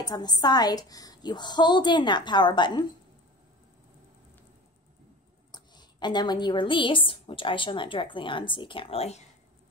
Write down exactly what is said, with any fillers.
on the side, you hold in that power button. And then when you release, which I shall not directly on, so you can't really